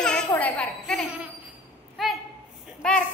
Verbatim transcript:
खोडाय बारका का नाही होय बारका